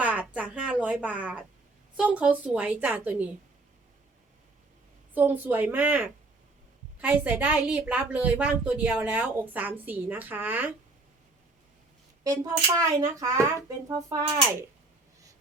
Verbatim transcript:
บาทจากห้าร้อยบาททรงเขาสวยจ้ะตัวนี้ทรงสวยมากใครใส่ได้รีบรับเลยว่างตัวเดียวแล้วอกสามสี่นะคะเป็นผ้าฝ้ายนะคะเป็นผ้าฝ้าย